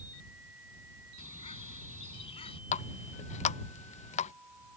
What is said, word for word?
(no speech)